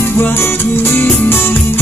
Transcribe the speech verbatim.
buatku ini.